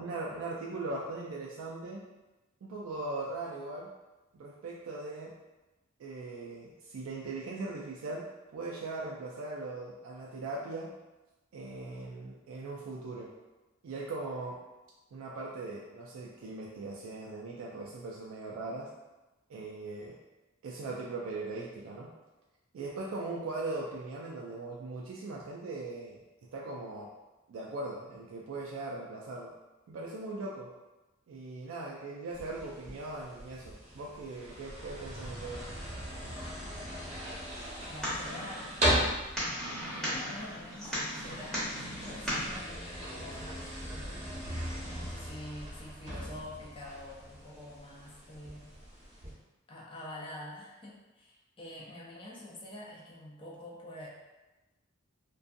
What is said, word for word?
un, un artículo bastante interesante, un poco raro igual, respecto de eh, si la inteligencia artificial puede llegar a reemplazar a, lo- a la terapia en, en un futuro. Y hay como una parte de, no sé qué investigaciones de Mita, porque siempre son medio raras, eh, es un artículo periodístico, ¿no? Y después como un cuadro de opinión en donde mu- muchísima gente está como de acuerdo en que puede llegar a reemplazarlo. Me pareció muy loco. Y nada, quería saber tu opinión y eso. ¿Vos qué, qué, qué pensás de eso? La verdad, sinceramente, sinceramente, sinceramente, sí, sí, filosófica o un poco más eh, a- avalada. Eh, mi opinión sincera es que un poco puede